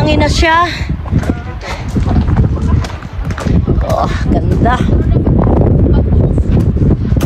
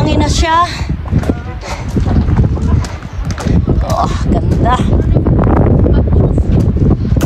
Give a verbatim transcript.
Hangin na siya. Oh, ganda.